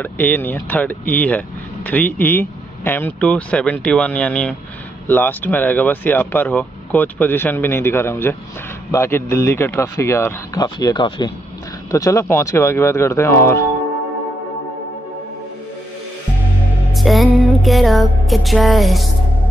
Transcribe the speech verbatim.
ए नहीं है, थर्ड ई है, three E M to seventy one यानी लास्ट में रहेगा, बस ये अपर हो। कोच पोजीशन भी नहीं दिखा रहा है मुझे। बाकी दिल्ली के ट्रैफिक यार काफ़ी है काफ़ी। तो चलो पहुँच के बाकी बात करते हैं। और Then get up, get dressed,